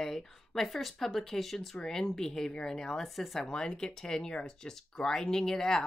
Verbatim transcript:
My first publications were in behavior analysis. I wanted to get tenure. I was just grinding it out.